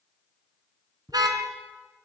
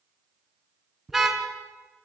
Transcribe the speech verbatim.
(no speech)